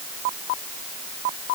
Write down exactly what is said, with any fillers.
(no speech)